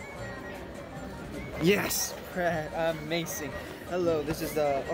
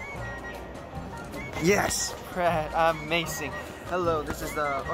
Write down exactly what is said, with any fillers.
Yes, amazing. Hello, this is the